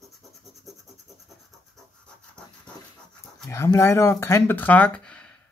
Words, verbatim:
Wir haben leider keinen Betrag